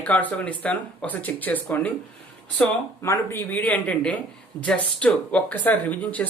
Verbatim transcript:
Cards ఒకటి ఇస్తాను, ఒకసారి చెక్ చేసుకోండి. సో మనకు ఈ వీడియో ఏంటంటే జస్ట్ ఒక్కసారి రివిజన్ చేసుకో